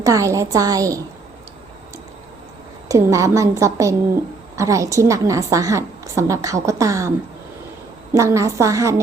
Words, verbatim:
กายและใจถึงแม้มันจะเป็นอะไรที่หนักหนาสาหัสสำหรับเขาก็ตามหนักหนาสาหัส